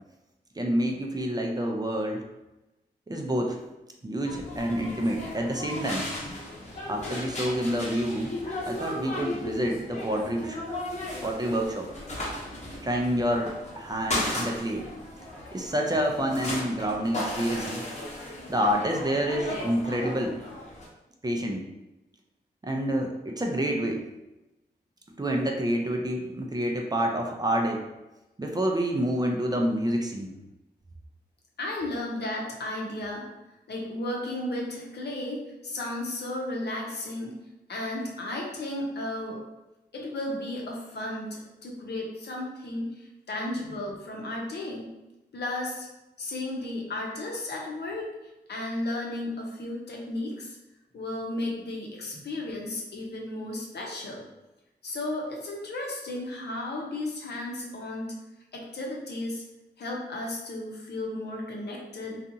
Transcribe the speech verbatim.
can make you feel like the world is both huge and intimate at the same time. After we soak in the view, I thought we could visit the pottery, pottery workshop. Trying your hand in the clay is such a fun and grounding experience. The artist there is incredible, patient, and uh, it's a great way to end the creativity creative part of our day before we move into the music scene. I love that idea. Like working with clay sounds so relaxing, and I think uh, it will be a fun to create something tangible from our day. Plus, seeing the artists at work and learning a few techniques will make the experience even more special. So it's interesting how these hands on activities help us to feel more connected